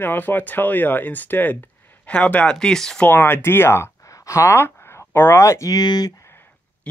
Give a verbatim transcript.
Now, if I tell you instead, how about this for an idea? Huh? All right, you...